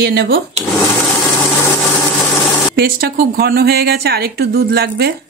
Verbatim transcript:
দিয়ে নেব। পেস্টটা খুব ঘন হয়ে গেছে, আর একটু দুধ লাগবে।